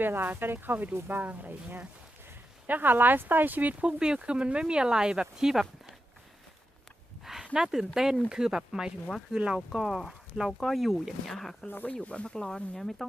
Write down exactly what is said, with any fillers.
เวลาก็ได้เข้าไปดูบ้างอะไรเงี้ยเนี่ยค่ะไลฟ์สไตล์ชีวิตพวกบิวคือมันไม่มีอะไรแบบที่แบบน่าตื่นเต้นคือแบบหมายถึงว่าคือเราก็เราก็อยู่อย่างเงี้ยค่ะคือเราก็อยู่บ้านพักร้อนอย่างเงี้ยไม่ต้อง